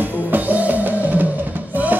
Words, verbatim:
(no speech)